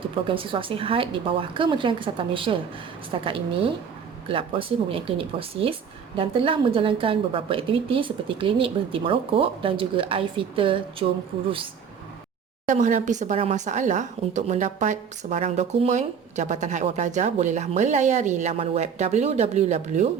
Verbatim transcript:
Program Siswa Sihat di bawah Kementerian Kesihatan Malaysia. Setakat ini, Kelab Polsi mempunyai klinik Polsis dan telah menjalankan beberapa aktiviti seperti klinik berhenti merokok dan juga eye filter Jom Kurus. Kita menghadapi sebarang masalah untuk mendapat sebarang dokumen, Jabatan Hak Ehwal Pelajar bolehlah melayari laman web w w w